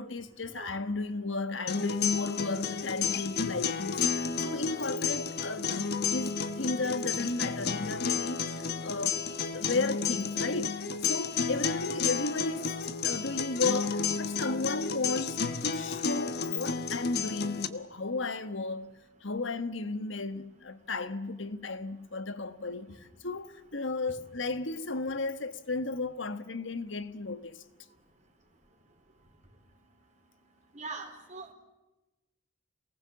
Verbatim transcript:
notice just I'm doing work, I'm doing more work than you like this. So in corporate, uh, these things are doesn't matter. These are very uh, rare things, right? So everyone everyone is uh, doing work, but someone wants to show what I'm doing, how I work, how I am giving men uh, time, putting time for the company. So uh, like this, someone else explains the work confidently and get noticed. Yeah, so